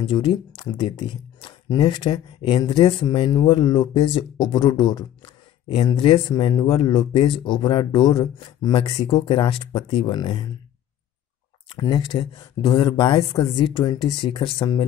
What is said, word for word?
मंजूरी देती है। नेक्स्ट है Andress Manuel Lopez Obrador. Andress Manuel Lopez Obrador Mexico के राष्ट्रपति बने हैं। नेक्स्ट है दो हज़ार बाईस का जी ट्वेंटी शिखर सम्मेलन